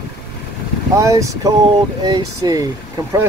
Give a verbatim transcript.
Ice cold A C compressor.